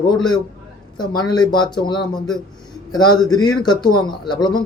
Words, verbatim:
ரோட்டில் மனநிலை பாதித்தவங்களாம் நம்ம வந்து ஏதாவது திடீர்னு கத்துவாங்க லபலபம்